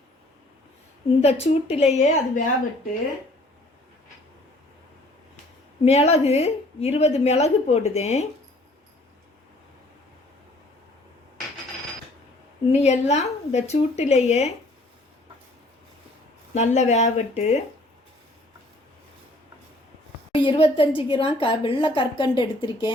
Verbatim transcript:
இந்த சூட்டிலேயே அது வேவட்டு. மிளகு இருபது மிளகு போடுதேன். இன்னும் எல்லாம் இந்த சூட்டிலேயே நல்ல வேவட்டு. இருபத்தஞ்சி கிராம் க வெள்ளை கற்கண்டு எடுத்திருக்கேன்.